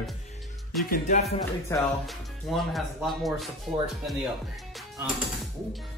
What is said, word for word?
You can definitely tell one has a lot more support than the other. Um,